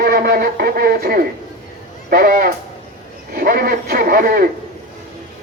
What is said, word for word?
আমরা লক্ষ্য করেছি তারা সর্বোচ্চভাবে